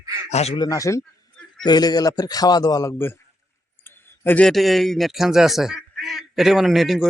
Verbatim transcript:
হাঁসগুলো নাছিল তো এই লেগে ফের খাওয়া দেওয়া লাগবে। এই যে এটা এই নেট খান যে আছে এটা মানে নেটিং